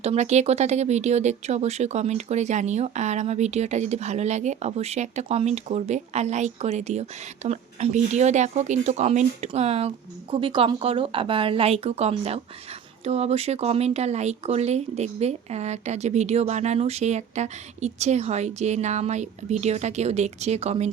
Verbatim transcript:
তোমরা কে কোথা থেকে ভিডিও দেখছো অবশ্যই কমেন্ট করে জানিও। আর আমার ভিডিওটা যদি ভালো লাগে অবশ্যই একটা কমেন্ট করবে আর লাইক করে দিও। তোমরা ভিডিও দেখো কিন্তু কমেন্ট খুবই কম করো, আবার লাইকও কম দাও। তো অবশ্যই কমেন্ট আর লাইক করলে দেখবে একটা যে ভিডিও বানানো সেই একটা ইচ্ছে হয় যে না আমার ভিডিওটা কেউ দেখছে, কমেন্ট